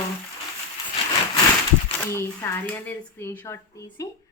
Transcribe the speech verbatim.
ఈ శారీ అనేది screen shot తీసి